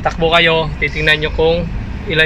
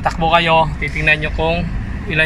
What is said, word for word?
Takbo kayo, titingnan nyo kung ilan